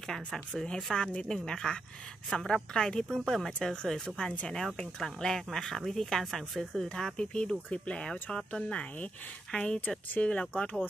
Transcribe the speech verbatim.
การสั่งซื้อให้ทราบนิดนึงนะคะสำหรับใครที่เพิ่งเปิดมาเจอเขยสุพรรณชาแนลเป็นครั้งแรกนะคะวิธีการสั่งซื้อคือถ้าพี่ๆดูคลิปแล้วชอบต้นไหนให้จดชื่อแล้วก็โทร